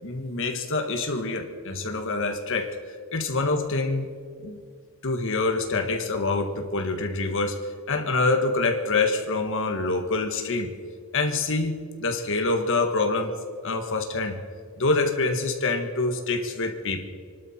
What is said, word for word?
makes the issue real instead of abstract. It's one of thing to hear statistics about the polluted rivers and another to collect trash from a local stream and see the scale of the problem uh, firsthand. Those experiences tend to stick with people.